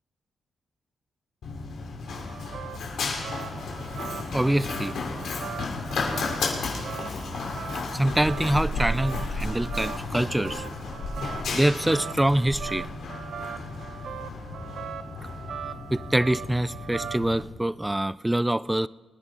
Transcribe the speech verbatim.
Obviously, sometimes I think how China handle cult- cultures. They have such strong history with traditions, festivals, pro- uh, philosophers.